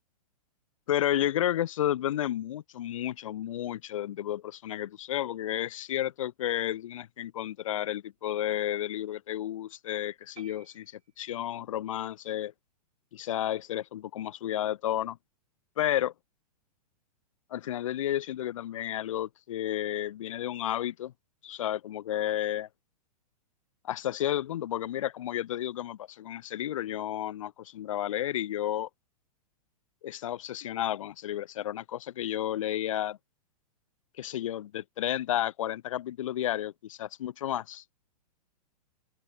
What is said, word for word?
Pero yo creo que eso depende mucho, mucho, mucho del tipo de persona que tú seas, porque es cierto que tú tienes que encontrar el tipo de, de libro que te guste, qué sé yo, ciencia ficción, romance, quizá historias un poco más subidas de tono, pero al final del día yo siento que también es algo que viene de un hábito, tú sabes, como que hasta cierto punto, porque mira, como yo te digo que me pasó con ese libro, yo no acostumbraba a leer y yo estaba obsesionado con ese libro, o sea, era una cosa que yo leía, qué sé yo, de treinta a cuarenta capítulos diarios, quizás mucho más.